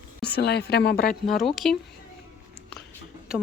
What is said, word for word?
Просила Єфрема брати на руки.